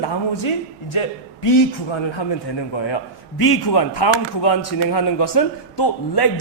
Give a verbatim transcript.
나머지 이제 B 구간을 하면 되는 거예요. B 구간, 다음 구간 진행하는 것은 또 leg